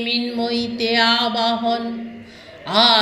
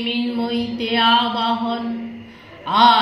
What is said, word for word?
মিন্ময়ীতে আবাহন।